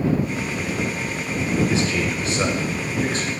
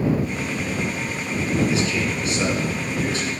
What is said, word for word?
This key, seven, six.